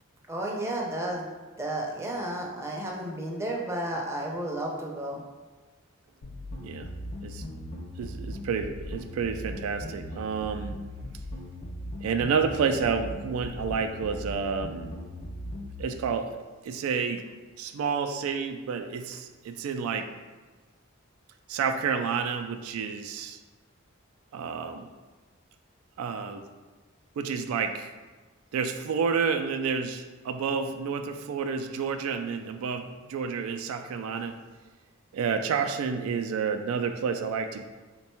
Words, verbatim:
Oh yeah, that that yeah. I haven't been there, but I would love to go. Yeah, it's it's, it's pretty it's pretty fantastic. Um, and another place I went I like was um, it's called it's a small city, but it's it's in like South Carolina, which is um, uh, which is like there's Florida, and then there's above north of Florida is Georgia, and then above Georgia is South Carolina. Uh, Charleston is another place I like to.